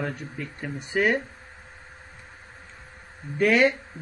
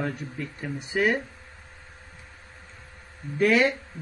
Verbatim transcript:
aracı beklemesi D